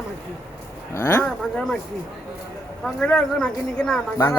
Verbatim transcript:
Hah? Bangga maki. Bangga makin ini kenapa?